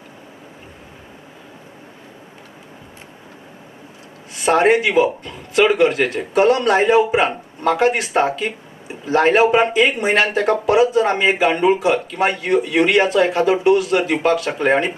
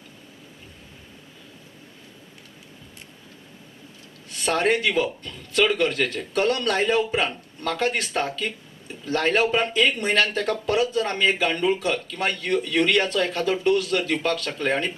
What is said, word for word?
सारे दिवप चड गरजेचे. कलम लायल्या उपरांत म्हाका दिसता की लायल्या उपरांत एक म्हयन्यान ताका परत जर आमी एक गांडूळ खत किंवा युरियाचो एखादो डोस जर दिवपाक शकले आनी